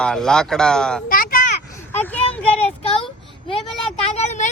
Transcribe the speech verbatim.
લાકડા કાકા આ કેમ કરે કહું મેં પેલા કાગળ